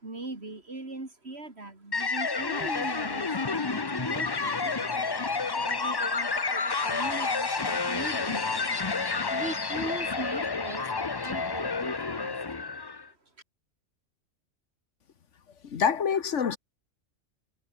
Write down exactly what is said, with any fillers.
Maybe aliens fear that giving enough information to most we humans might overestimate their influence. That makes some